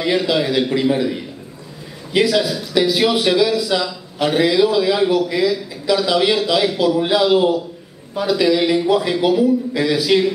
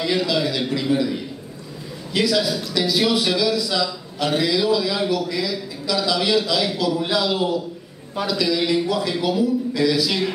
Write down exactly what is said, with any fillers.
abierta desde el primer día. Y esa tensión se versa alrededor de algo que en carta abierta es, por un lado, parte del lenguaje común, es decir,